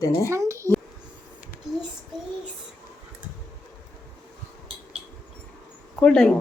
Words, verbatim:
Cold ಆಗಿದೆ.